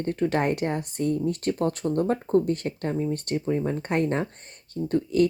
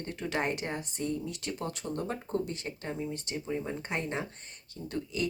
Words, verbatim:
একটু ডায়েটে আসছি, মিষ্টি পছন্দ, বাট খুব বেশি একটা আমি মিষ্টির পরিমাণ খাই না। কিন্তু এই